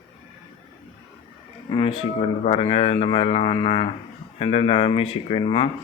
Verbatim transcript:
Music வந்து பாருங்கள். இந்த மாதிரிலாம் நான் எந்தெந்த மியூசிக் வேணுமோ